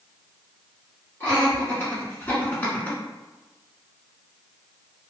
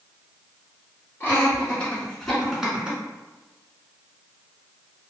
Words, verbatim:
(no speech)